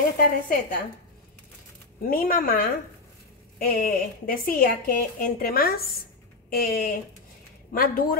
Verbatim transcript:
Esta receta, mi mamá eh, decía que entre más, eh, más duro